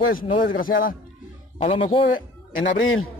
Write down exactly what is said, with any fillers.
pues no desgraciada. A lo mejor en abril